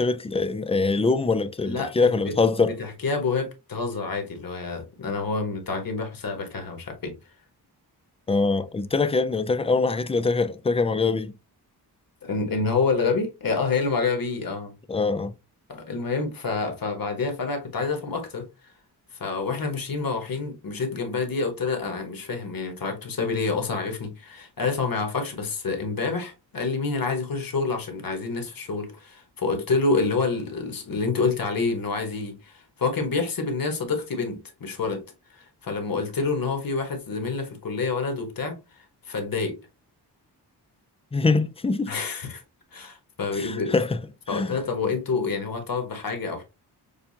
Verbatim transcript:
بت- لوم ولا بت- لا، بتحكي لك ولا بت- بتهزر؟ بتحكيها وهي بتهزر عادي، اللي هو انا هو متعاقبين بحبس بكاها مش عارف ايه. اه قلت لك يا ابني، قلت لك اول ما حكيت لي، قلت لك قلت لك انا معجبه بيه. ان ان هو اللي غبي، اه هي اللي معجبه بيه اه. اه اه. المهم ف... فبعديها فانا كنت عايز افهم اكتر. ف واحنا ماشيين مروحين مشيت جنبها دي، قلت لها انا مش فاهم يعني انت عرفت بسبب ليه، هو اصلا عارفني. قالت هو ما يعرفكش، بس امبارح قال لي مين اللي عايز يخش الشغل عشان عايزين ناس في الشغل. فقلت له اللي هو ال- اللي انت قلت عليه انه عايز يجي. فهو كان بيحسب ان هي صديقتي بنت مش ولد. فلما قلت له ان هو في واحد زميلنا في الكليه ولد وبتاع، فاتضايق. ف... فقلت لها طب وانتوا يعني هو اعترض بحاجه او